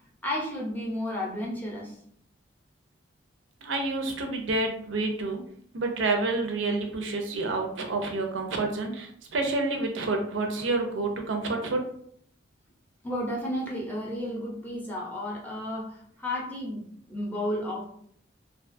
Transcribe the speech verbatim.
I should be more adventurous. I used to be that way too, but travel really pushes you out of your comfort zone, especially with food. What's your go to comfort food? Oh, definitely a real good pizza or a hearty bowl of